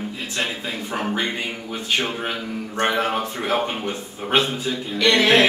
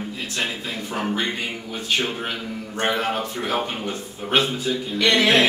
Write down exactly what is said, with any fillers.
It's anything from reading with children right on up through helping with arithmetic and it anything